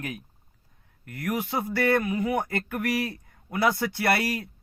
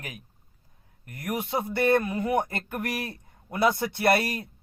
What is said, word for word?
ਗਈ। ਯੂਸਫ ਦੇ ਮੂੰਹੋਂ ਇੱਕ ਵੀ ਉਹਨਾਂ ਸੱਚਾਈ